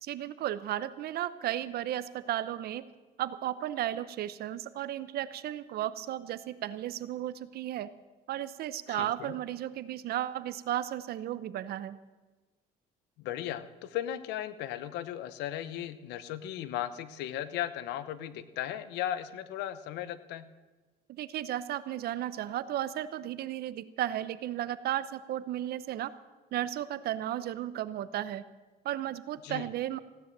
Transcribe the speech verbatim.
जी बिल्कुल, भारत में ना कई बड़े अस्पतालों में अब ओपन डायलॉग सेशंस और इंटरेक्शन वर्कशॉप जैसी पहले शुरू हो चुकी है। और इससे ठीक स्टाफ है। और मरीजों के बीच ना विश्वास और सहयोग भी बढ़ा है। बढ़िया। तो फिर ना क्या इन पहलों का जो असर है ये नर्सों की मानसिक सेहत या तनाव पर भी दिखता है या इसमें थोड़ा समय लगता है? तो देखिए, जैसा आपने जानना चाहा, तो असर तो धीरे धीरे दिखता है, लेकिन लगातार सपोर्ट मिलने से ना नर्सों का तनाव जरूर कम होता है। और मजबूत जी। पहले